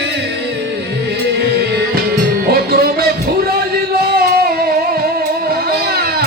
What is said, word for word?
ও ক্রমে ফুরাইল